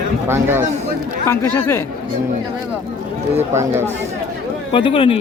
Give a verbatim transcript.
পাঙ্গাস পাঙ্গাস আছে, এই যে পাঙ্গাস কত করে নিল?